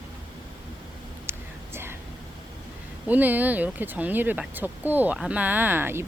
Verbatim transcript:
자, 오늘 이렇게 정리를 마쳤고, 아마 이번